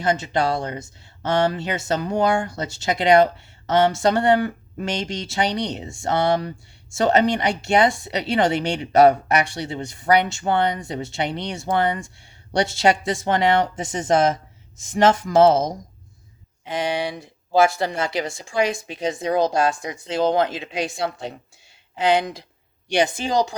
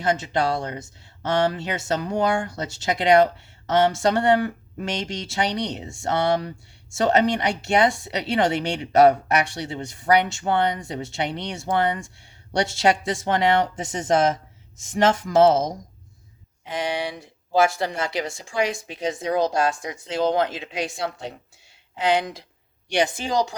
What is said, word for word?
hundred dollars. Um, here's some more. Let's check it out. Um, some of them may be Chinese. Um, so, I mean, I guess, you know, they made, uh, actually there was French ones, there was Chinese ones. Let's check this one out. This is a Snuff Mull. And watch them not give us a price because they're all bastards. They all want you to pay something. And, yeah, see all